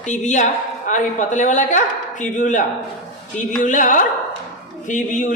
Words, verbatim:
Tibia और ये पतले वाला क्या फिब्यूला, टिब्यूला और फिब्यूला।